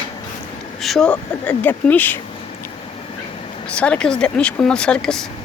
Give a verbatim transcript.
Şu depmiş. Sarı kız depmiş. Bunlar sarı kız.